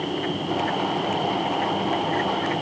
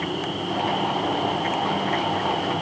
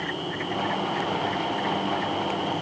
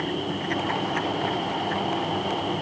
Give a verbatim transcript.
(no speech)